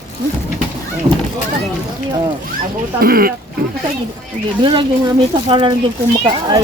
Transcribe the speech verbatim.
Abutan. Kasi, hindi lang yung lamisa para lang yung kumaka.